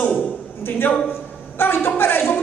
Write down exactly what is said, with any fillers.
Entendeu? Não, então peraí, vamos